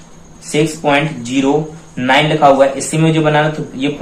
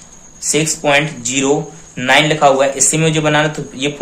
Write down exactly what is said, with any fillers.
six point zero nine लिखा हुआ है, इससे मुझे बनाना, तो ये